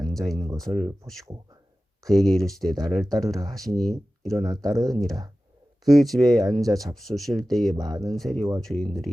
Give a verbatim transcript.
앉아 있는 것을 보시고 그에게 이르시되 나를 따르라 하시니 일어나 따르니라. 그 집에 앉아 잡수 쉴 때에 많은 세리와 죄인들이